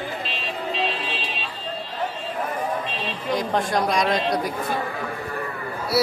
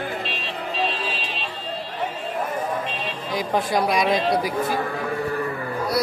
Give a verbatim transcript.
এই পাশে আমরা আরো একটা দেখছি।